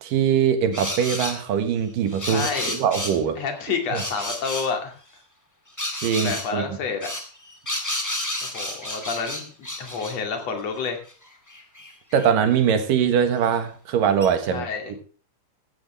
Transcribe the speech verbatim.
ที่ Mbappé เปล่า เขายิงกี่ประตู ใช่ แบบ โอ้โฮ แบบ แฮตทริกอะ สาม ประตูอะ จริง แบบฝรั่งเศสอะ โอ้โฮ ตอนนั้น โอ้โฮ เห็นแล้วขนลุกเลย แต่ตอนนั้นมีเมสซี่ด้วยใช่เปล่า? คือ วาโลอะ ใช่ไหม? ใช่